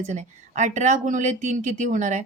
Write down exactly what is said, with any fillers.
नाही. अठरा गुणिले तीन किती होणार आहे?